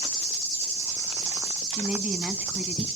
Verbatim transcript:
You may be an antiquated